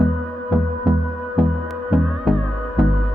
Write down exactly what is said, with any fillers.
(no speech)